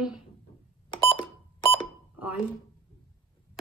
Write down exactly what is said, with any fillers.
on